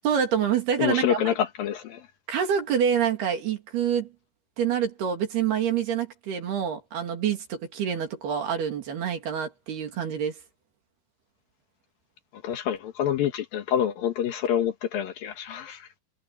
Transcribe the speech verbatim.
そうだと思います。だからなんか、面白くなかったんですね。家族でなんか行くってなると、別にマイアミじゃなくても、あの、ビーチとか綺麗なとこあるんじゃないかなっていう感じです。確かに他のビーチ行ったら多分本当にそれを思ってたような気がします。